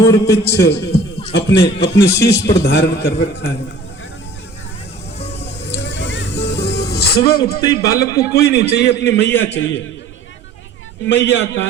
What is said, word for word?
और पिछ अपने अपने शीश पर धारण कर रखा है। सुबह उठते ही बालक को कोई नहीं चाहिए, अपनी मैया चाहिए। मैया का